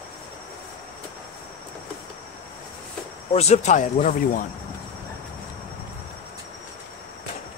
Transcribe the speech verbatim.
Or zip tie it, whatever you want.